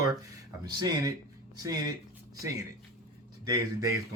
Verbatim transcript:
I've been seeing it, seeing it, seeing it. Today is the day it's going